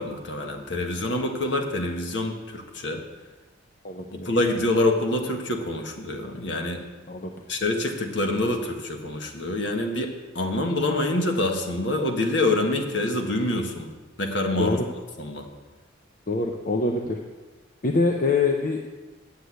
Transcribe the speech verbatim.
muhtemelen. Televizyona bakıyorlar, televizyon Türkçe. Okula Olabilir. gidiyorlar, okulda Türkçe konuşuluyor. Yani Olabilir. dışarı çıktıklarında da Türkçe konuşuluyor. Yani bir anlam bulamayınca da aslında o dili öğrenme ihtiyacı da duymuyorsun. Ne kadar maruz Doğru. kalsan da. Doğru. Olabilir. Bir de e, bir